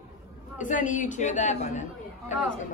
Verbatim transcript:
It's only you two are there by then. Oh.